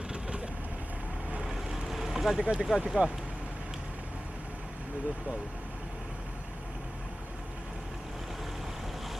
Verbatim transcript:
Тікай, тікай, тікай, тікай. Не достало.